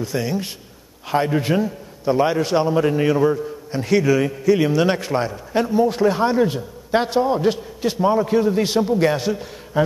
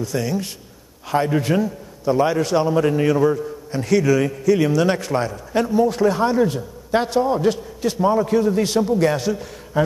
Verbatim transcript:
things, hydrogen, the lightest element in the universe, and helium, the next lightest, and mostly hydrogen. That's all, just, just molecules of these simple gases. And